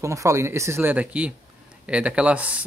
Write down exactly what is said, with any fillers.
Quando eu falei, esses L E D aqui é daquelas